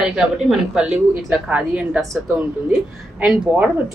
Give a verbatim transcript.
కాబట్టి మనకి పళ్ళు ఇట్లా ఖాదీ అండ్ డస్టర్ తో ఉంటుంది. And border